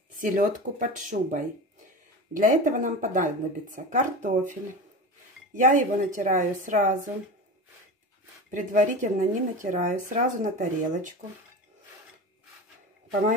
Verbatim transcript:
селедку под шубой. Для этого нам понадобится картофель. Я его натираю сразу, предварительно не натираю, сразу на тарелочку.